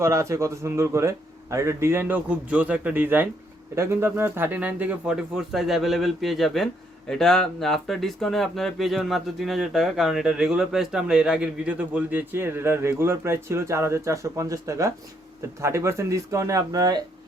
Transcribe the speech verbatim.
করা আছে কত সুন্দর করে। আর এটা ডিজাইনটাও খুব জোস একটা ডিজাইন। এটা কিন্তু আপনারা থার্টি নাইন থেকে ফর্টি ফোর সাইজ অ্যাভেলেবেল পেয়ে যাবেন। এটা আফটার ডিসকাউন্টে আপনারা পেয়ে যাবেন মাত্র তিন হাজার টাকা, কারণ এটা রেগুলার প্রাইসটা আমরা এর আগের ভিডিওতে বলে দিয়েছি। এটা রেগুলার প্রাইস ছিল চার হাজার চারশো পঞ্চাশ টাকা, তো থার্টি পার্সেন্ট ডিসকাউন্টে আপনারা